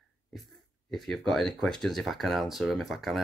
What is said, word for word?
if if you've got any questions, if I can answer them, if I can